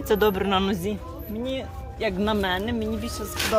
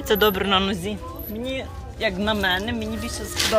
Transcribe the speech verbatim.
Це добре на нозі. Мені, як на мене, мені більше сподобалося.